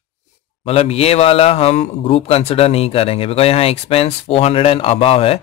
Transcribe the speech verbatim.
मतलब ये वाला हम ग्रुप कंसिडर नहीं करेंगे बिकॉज यहाँ expense four hundred and above है,